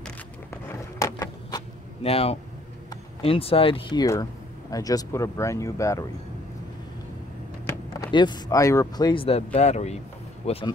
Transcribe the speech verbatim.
Now, inside here, I just put a brand new battery. If I replace that battery with an